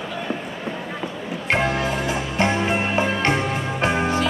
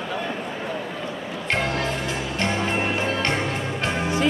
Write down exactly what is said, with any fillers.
(no speech)